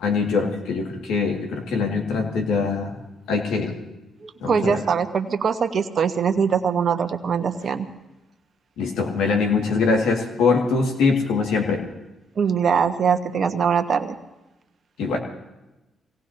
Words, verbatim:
a New York, que yo creo que, yo creo que el año entrante ya hay que ir. Pues Vamos a ya ver. sabes, cualquier cosa aquí estoy si necesitas alguna otra recomendación. Listo, Melanie, muchas gracias por tus tips, como siempre. Gracias, que tengas una buena tarde. Igual.